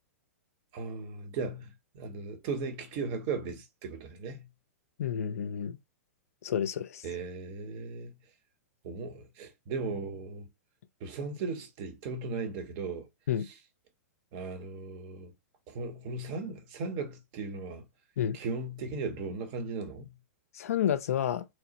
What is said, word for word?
ああ、じゃあ、あの、当然気球博は別ってことだよね。うんうんうんうん。そうです、そうです。ええ、思う。でも、ロサンゼルスって行ったことないんだけど、うん、あの、この、この 3, さんがつっていうのは、うん。基本的にはどんな感じなの？さんがつは、